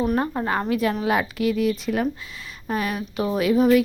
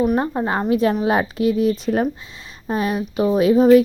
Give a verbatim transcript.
না, কারণ আমি জানালা আটকিয়ে দিয়েছিলাম। তো এভাবেই